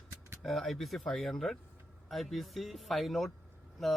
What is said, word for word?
I P C five hundred, I P C five oh